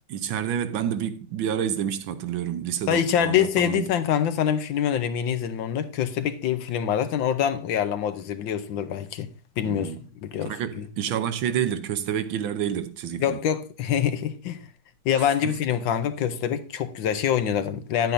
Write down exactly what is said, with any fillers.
İçeride evet, ben de bir, bir ara izlemiştim, hatırlıyorum. Lisede Sen içeriği olanlar falan. sevdiysen kanka sana bir film önereyim. Yeni izledim onu da. Köstebek diye bir film var. Zaten oradan uyarlama o dizi, biliyorsundur belki. Hmm. Bilmiyorsun. Kanka Biliyorsun. inşallah şey değildir. Köstebek Giller değildir çizgi Yok film. yok. Yabancı bir film kanka. Köstebek çok güzel. Şey oynuyor zaten. Leonardo